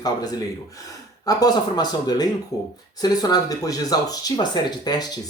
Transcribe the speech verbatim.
brasileiro. Após a formação do elenco, selecionado depois de exaustiva série de testes,